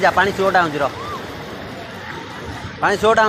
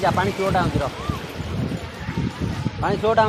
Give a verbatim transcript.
पानी छोटा पानी छोटा